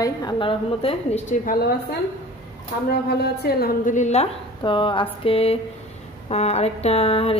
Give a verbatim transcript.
আল্লাহর রহমতে নিশ্চয়ই ভালো আছেন, আমরা ভালো আছি আলহামদুলিল্লাহ। তো আজকে আরেকটা